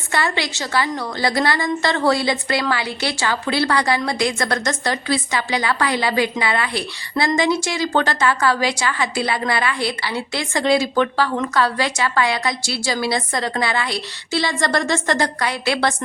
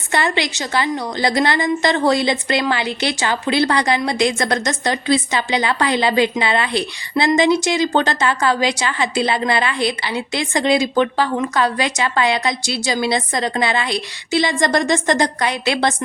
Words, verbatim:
नमस्कार प्रेक्षकांनो, लग्नानंतर होईलच प्रेम मालिकेच्या पुढील भागांमध्ये जबरदस्त ट्विस्ट आपल्याला पाहायला भेटणार आहे। नंदिनीचे रिपोर्ट आता काव्याच्या हाती लागणार आहेत आणि ते सगळे रिपोर्ट पाहून काव्याच्या पायाखालची जमीनच सरकणार आहे। तिला जबरदस्त धक्का येते बस